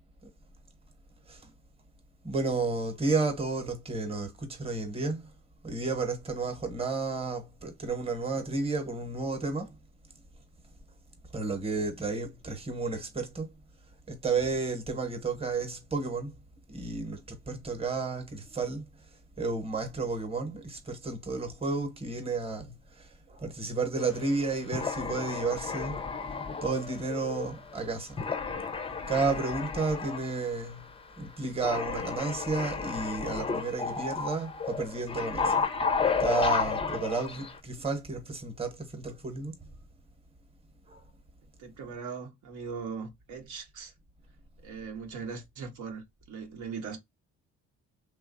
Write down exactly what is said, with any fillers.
Buenos días a todos los que nos escuchan hoy en día. Hoy día para esta nueva jornada pues, tenemos una nueva trivia con un nuevo tema, para lo que traí- trajimos un experto. Esta vez el tema que toca es Pokémon y nuestro experto acá, Crisfal, es un maestro Pokémon, experto en todos los juegos, que viene a participar de la trivia y ver si puede llevarse todo el dinero a casa. Cada pregunta tiene implica una ganancia y a la primera que pierda va perdiendo ganancia. ¿Está preparado, Crisfal? ¿Quieres presentarte frente al público? Estoy preparado, amigo Edge. Eh, muchas gracias por la, la invitación.